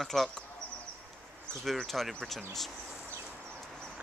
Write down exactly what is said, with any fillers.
o'clock because we're retarded Britons.